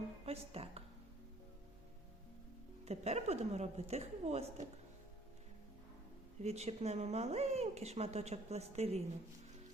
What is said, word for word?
ось так. Тепер будемо робити хвостик. Відчіпнемо маленький шматочок пластиліну.